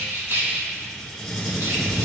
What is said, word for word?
(no speech)